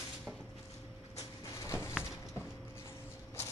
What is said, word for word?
(no speech)